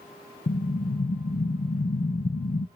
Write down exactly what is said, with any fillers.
(no speech)